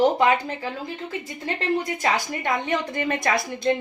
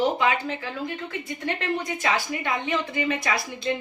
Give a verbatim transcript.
दो पार्ट में कर लूँगी, क्योंकि जितने पे मुझे चाशनी डालनी है उतने मैं चाशनी